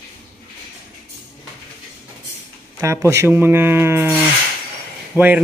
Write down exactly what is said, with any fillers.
Tapos yung mga wire